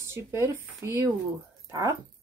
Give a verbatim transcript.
este perfil, tá?